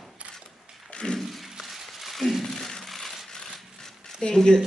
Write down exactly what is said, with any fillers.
네.